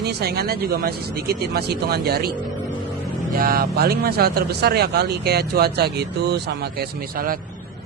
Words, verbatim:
Ini saingannya juga masih sedikit, masih hitungan jari. Ya paling masalah terbesar ya kali kayak cuaca gitu, sama kayak misalnya